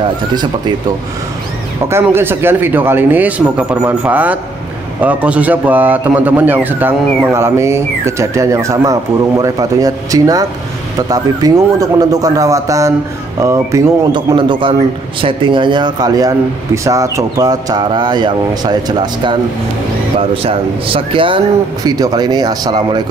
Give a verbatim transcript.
Ya, jadi seperti itu. Oke, mungkin sekian video kali ini, semoga bermanfaat, uh, khususnya buat teman-teman yang sedang mengalami kejadian yang sama, burung murai batunya jinak tetapi bingung untuk menentukan rawatan, uh, bingung untuk menentukan settingannya. Kalian bisa coba cara yang saya jelaskan barusan. Sekian video kali ini, assalamualaikum.